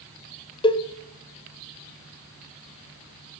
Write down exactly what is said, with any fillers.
(no speech)